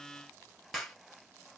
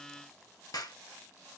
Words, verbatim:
(no speech)